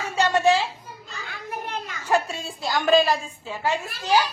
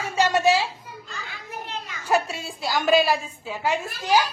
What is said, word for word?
त्यामध्ये छत्री दिसते, अम्ब्रेला दिसते, काय दिसते?